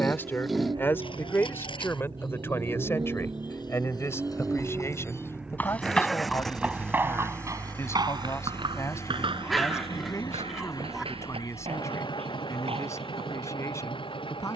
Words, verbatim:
master as the greatest German of the twentieth century, and in this appreciation, the popular automatic word is August Master as the greatest German of the twentieth century, and in this appreciation, the